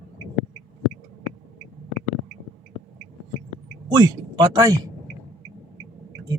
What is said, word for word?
Uy, patay.